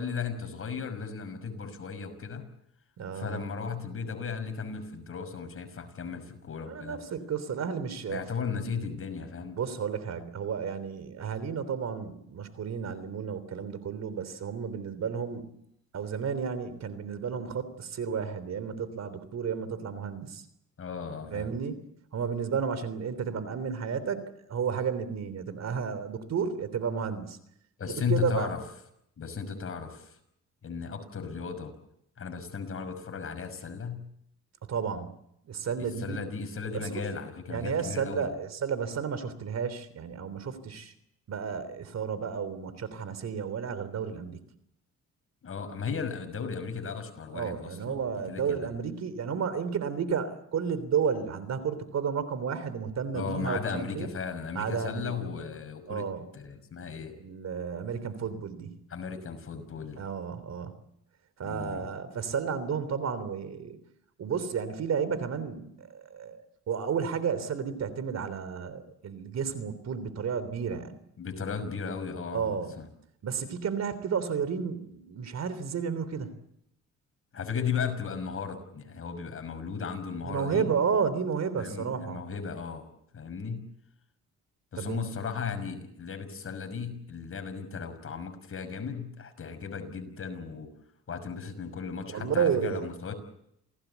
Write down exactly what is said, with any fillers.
قال لي لا انت صغير، لازم لما تكبر شويه وكده. اه. فلما روحت البيت ابويا قال لي كمل في الدراسه ومش هينفع تكمل في الكوره آه، وكده. نفس القصه، الاهل مش. يعتبر نتيجه الدنيا، فاهم. بص هقول لك حاجه، هو يعني اهالينا طبعا مشكورين علمونا والكلام ده كله، بس هم بالنسبه لهم او زمان يعني كان بالنسبه لهم خط السير واحد، يا اما تطلع دكتور يا اما تطلع مهندس. اه فاهم. فاهمني. هما بالنسبه لهم عشان انت تبقى مأمن حياتك هو حاجه من اتنين، يا تبقى دكتور يا تبقى مهندس. بس غير انت كده بقى. تعرف بس انت تعرف ان اكتر رياضه انا بستمتع وانا بتفرج عليها السله. اه طبعا السله السله دي دي. السله دي بس مجال، بص، على فكره يعني مجال هي كبير السله قوي. السله بس انا ما شفتلهاش يعني، او ما شفتش بقى اثاره بقى وماتشات حماسيه ولا غير الدوري الامريكي. اه، ما هي الدوري الامريكي ده اشهر واحد اه يعني اصلا، ده هو كده الدوري كده. الامريكي، يعني هما يمكن امريكا كل الدول عندها كره القدم رقم واحد ومهتمه اه، ما بيها ومش عدا عارف امريكا ايه. فعلا، ما امريكا عدا سله امريكا. و- وكره. اه. اسمها ايه؟ الامريكان فوتبول دي. امريكان فوتبول. اه. اه. ف... امم. فالسله عندهم طبعا و... وبص يعني في لعيبه كمان آه، هو اول حاجه السله دي بتعتمد على الجسم والطول بطريقه كبيره يعني. بطريقه كبيره قوي، اه. اه. بس في كام لاعب كده قصيرين مش عارف ازاي بيعملوا كده. على فكره دي بقى بتبقى المهاره، يعني هو بيبقى مولود عنده دي المهاره موهبه، دي. اه دي موهبه فاهم، الصراحه. الموهبه، اه فاهمني. بس هم طب. الصراحه يعني لعبه السله دي، اللعبه دي انت لو تعمقت فيها جامد هتعجبك جدا و... وهتنبسط من كل ماتش، حتى على فكره لو والله. مستواك